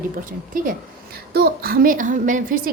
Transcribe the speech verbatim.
Percent, ठीक है। तो हमें हम मैंने फिर से